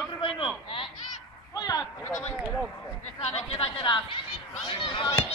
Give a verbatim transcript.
Pojď! Necháme, dělej teraz!